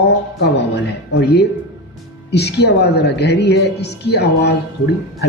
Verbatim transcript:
का वावल है और ये इसकी आवाज़ ज़रा गहरी है, इसकी आवाज़ थोड़ी